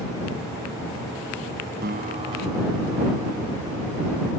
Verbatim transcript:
(no speech)